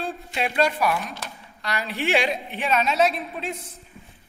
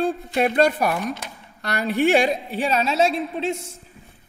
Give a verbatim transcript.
tabular form, and here here analog input is